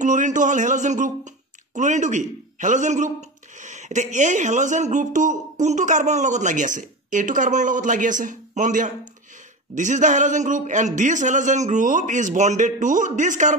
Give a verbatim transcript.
ক্লোৰিনটো হল halogen group ক্লোৰিনটো কি halogen group এটা এই হেলোজেন গ্ৰুপটো কোনটো কাৰ্বনৰ লগত লাগি আছে এইটো কাৰ্বনৰ লগত লাগি আছে মন দিয়া this is the halogen group and this halogen group is bonded to this carbon